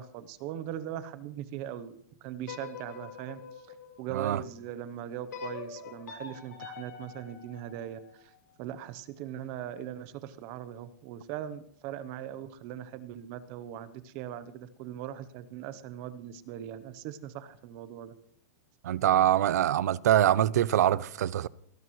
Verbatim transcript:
خالص. هو المدرس ده بقى حببني فيها قوي، وكان بيشجع بقى فاهم، اه وجوائز لما اجاوب كويس، ولما احل في الامتحانات مثلا يديني هدايا. فلا حسيت ان انا ايه ده، انا شاطر في العربي اهو، وفعلا فرق معايا قوي وخلاني احب الماده، وعديت فيها بعد كده في كل المراحل، كانت من اسهل المواد بالنسبه لي يعني، اسسني صح في الموضوع ده. انت عمل- عملت عملت ايه في العربي في ثالثه؟